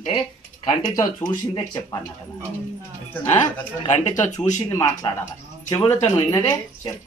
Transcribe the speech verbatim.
అంటే కంటితో చూసిందే చెప్పాను కదా, కంటితో చూసింది మాట్లాడాలి, చెవులతో నువ్వు విన్నదే చెప్పాలి.